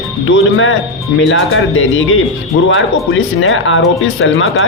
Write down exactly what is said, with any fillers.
दूध में मिलाकर दे दी गई। गुरुवार को पुलिस ने आरोपी सलमा का